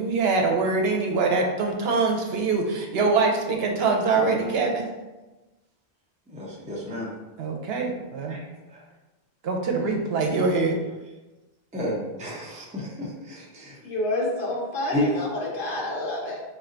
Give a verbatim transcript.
You had a word anyway. That's them tongues for you. Your wife speaking tongues already, Kevin? Yes, yes, ma'am. Okay. Well, go to the replay. You're here. Uh. You are so funny. Oh my God, I love it.